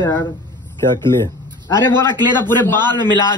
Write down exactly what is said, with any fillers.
यार क्या क्ले? अरे बोला क्ले था पूरे बाल में मिला